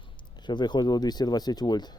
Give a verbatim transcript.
щоб виходило двісті двадцять вольт.